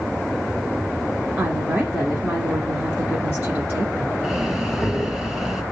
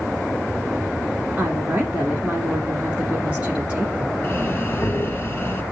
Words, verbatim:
I'm right then if my lord will have the goodness to dictate them.